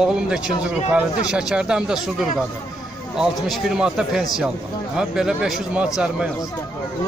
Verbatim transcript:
Oğlum da ikinci qrup həlidir. Şəkərdə həm də sudur qadı. altmış bir manatda pensiya aldım. Belə beş yüz manat cərimə yazdım.